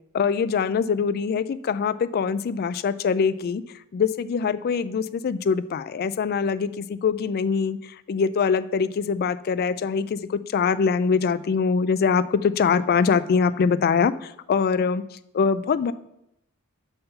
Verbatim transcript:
अ, ये जानना ज़रूरी है कि कहाँ पे कौन-सी भाषा चलेगी, जिससे कि हर कोई एक-दूसरे से जुड़ पाए। ऐसा ना लगे किसी को कि नहीं, ये तो अलग तरीके से बात कर रहा है, चाहे किसी को चार लैंग्वेज आती हों, जैसे आपको तो चार पाँच आती हैं आपने बताया और अ, बहुत